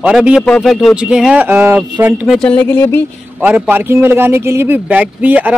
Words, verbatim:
और अभी ये परफेक्ट हो चुके हैं फ्रंट में चलने के लिए भी और पार्किंग में लगाने के लिए भी। बैक भी